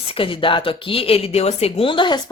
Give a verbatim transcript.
Esse candidato aqui, ele deu a segunda resposta